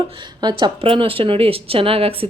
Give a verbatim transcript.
ಚಪ್ರನೂ ಅಷ್ಟೇ ನೋಡಿ ಎಷ್ಟು ಚೆನ್ನಾಗಿ ಹಾಕ್ಸಿದ್ದಾರೆ.